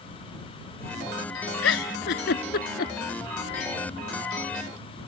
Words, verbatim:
(no speech)